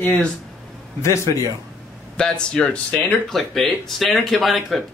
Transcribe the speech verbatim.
is this video. That's your standard clickbait, standard Kid Mind clip.